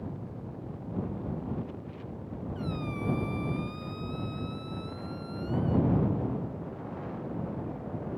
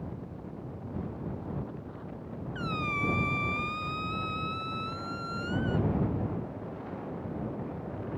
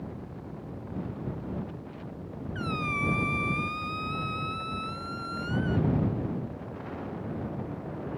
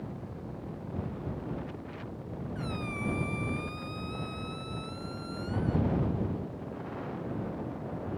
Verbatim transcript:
(no speech)